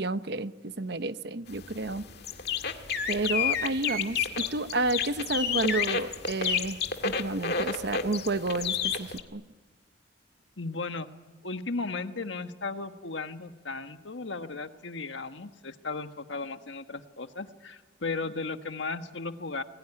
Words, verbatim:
que, que se merece, yo creo. Pero ahí vamos. ¿Y tú, uh, qué has estado jugando eh, últimamente? O sea, un juego en específico. Bueno, últimamente no he estado jugando tanto, la verdad que digamos. He estado enfocado más en otras cosas. Pero de lo que más suelo jugar